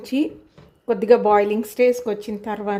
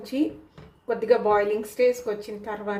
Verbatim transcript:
వచ్చి కొద్దిగా బాయిలింగ్ స్టేజ్కి వచ్చిన తర్వాత